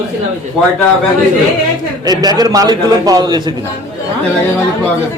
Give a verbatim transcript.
কয়টা ব্যাগ এই ব্যাগের মালিকগুলো পাওয়া গেছে কিনা? ব্যাগের মালিক পাওয়া গেছে।